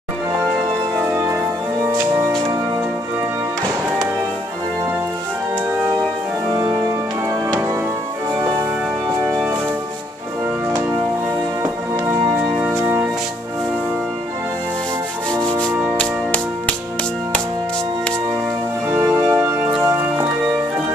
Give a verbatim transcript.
(no speech)